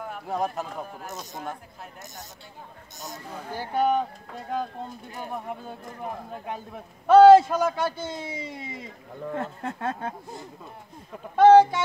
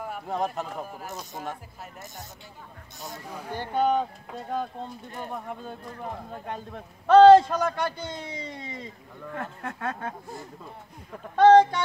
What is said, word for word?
তুমি আবার ভালো সব করো আবার শোনা খাই দেয় তারপর নাকি টাকা টাকা কম দিব বা হাবে করব আপনারা গাল দিবেন এই শালা কাটি হ্যালো এই